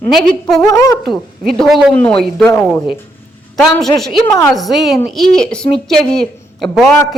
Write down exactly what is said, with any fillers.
не від повороту від головної дороги. Там же ж і магазин, і сміттєві баки.